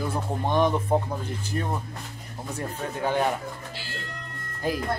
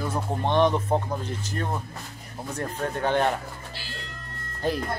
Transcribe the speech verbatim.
Deus no comando, foco no objetivo. Vamos em frente, galera. Hey!